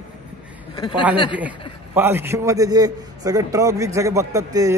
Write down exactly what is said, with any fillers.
पालखी पालखीमध्ये जे सगळे ट्रक विक सगळे बघतात ते